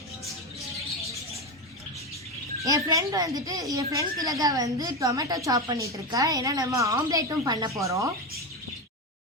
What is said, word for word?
என் friend வந்துட்டு என் friend திலகா வந்து tomato சாப் பண்ணிட்டு இருக்கா. ஏன்னா நம்ம ஆம்லேட்டும் பண்ண போகிறோம்.